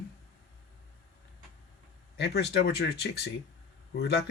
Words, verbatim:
Empress Dowager Chixie, who reluctantly